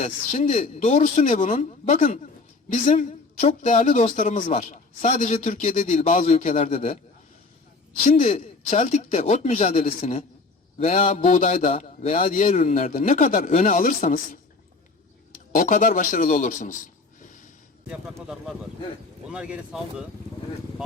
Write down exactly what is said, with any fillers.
Şimdi doğrusu ne bunun? Bakın bizim çok değerli dostlarımız var. Sadece Türkiye'de değil, bazı ülkelerde de. Şimdi çeltikte ot mücadelesini veya buğdayda veya diğer ürünlerde ne kadar öne alırsanız o kadar başarılı olursunuz. Yapraklı darılar var. Evet. Onlar geri saldı. Evet.